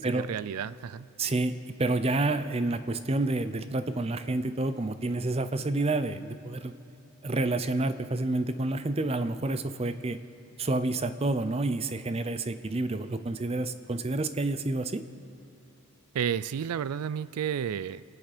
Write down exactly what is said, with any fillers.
Sí, de Pero realidad, ajá. sí, pero ya en la cuestión de del trato con la gente y todo, como tienes esa facilidad de de poder relacionarte fácilmente con la gente, a lo mejor eso fue que suaviza todo, ¿no? Y se genera ese equilibrio, ¿lo consideras consideras que haya sido así? Eh, sí, la verdad a mí que